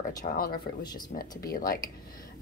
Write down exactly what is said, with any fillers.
a child, or if it was just meant to be like